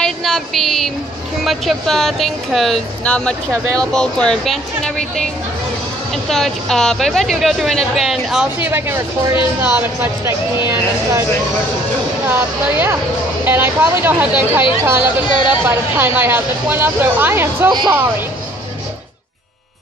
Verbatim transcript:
Might not be too much of a thing because not much available for events and everything and such. Uh, but if I do go to an event, I'll see if I can record it um, as much as I can and such. Uh, so yeah, and I probably don't have the Kaioken episode up by the time I have this one up, so I am so sorry.